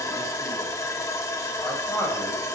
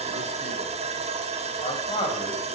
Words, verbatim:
Receiver. Our Father